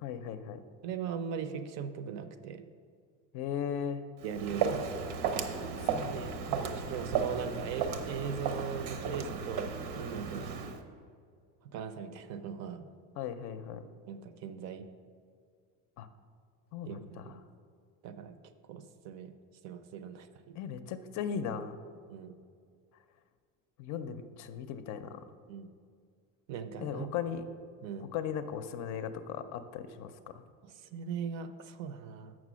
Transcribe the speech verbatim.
はいはいはい。それはあんまりフィクションっぽくなくて、へえ。リアル。そうね。でもそのなんかえ映像のトレースと儚さみたいなのは、はいはいはい。なんか健在。あ、そうなんだ。だから結構おすすめしてます、いろんな人に。え、めちゃくちゃいいな。うん。読んでみ、ちょっと見てみたいな。うん。なんか、なんか他に、うん、他になんかおすすめの映画とかあったりしますか？おすすめの映画、そうだな。